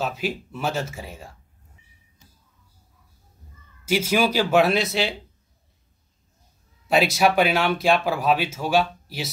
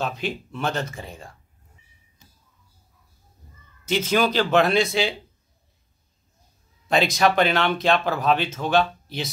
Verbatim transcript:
काफ़ी मदद करेगा। तिथियों के बढ़ने से परीक्षा परिणाम क्या प्रभावित होगा, ये